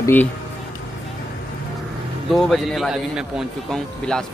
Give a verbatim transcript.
अभी दो बजने वाले हैं, मैं पहुंच चुका हूँ बिलासपुर।